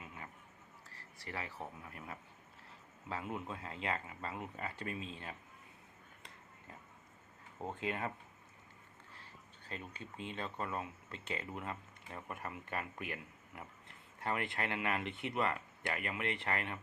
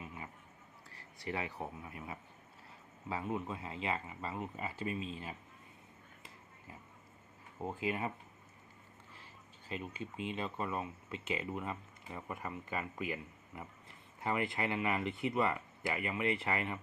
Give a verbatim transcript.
นะครับเสียดายของนะเห็นไหมครับบางรุ่นก็หายากนะบางรุ่นอาจจะไม่มีนะครับโอเคนะครับใครดูคลิปนี้แล้วก็ลองไปแกะดูนะครับแล้วก็ทำการเปลี่ยนนะครับถ้าไม่ได้ใช้นานๆหรือคิดว่าจะยังไม่ได้ใช้นะครับ